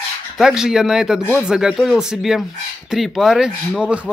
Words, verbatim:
Также я на этот год заготовил себе три пары новых